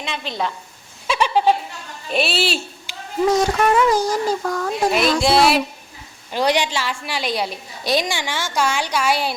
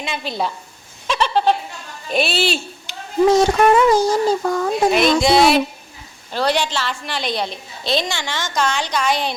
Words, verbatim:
నా పిల్ల ఏయ్ మీరు కూడా వేయండి బాగుంటుంది. Very good. రోజు అట్లా ఆసనాలు వేయాలి. ఏందన్నా కాలు కాయ